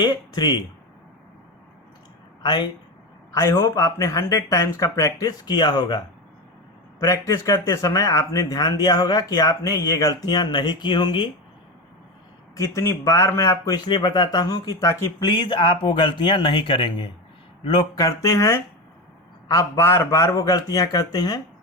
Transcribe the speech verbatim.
Three. I I hope आपने hundred times का practice किया होगा। प्रैक्टिस करते समय आपने ध्यान दिया होगा कि आपने ये गलतियां नहीं की होंगी। कितनी बार मैं आपको इसलिए बताता हूं कि ताकि प्लीज़ आप वो गलतियां नहीं करेंगे। लोग करते हैं, आप बार बार वो गलतियां करते हैं,